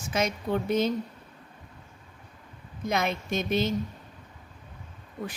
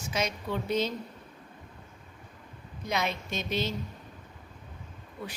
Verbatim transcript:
subscribe করবেন, like দেবেন ও